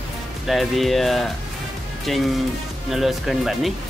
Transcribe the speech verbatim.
ដែលវាចេញនៅលើ screen បែបនេះ